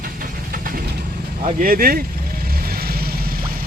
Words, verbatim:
ఆ గేది